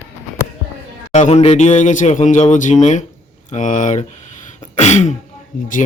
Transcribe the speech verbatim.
এখন রেডি হয়ে গেছে, এখন যাব জিমে। আর জিম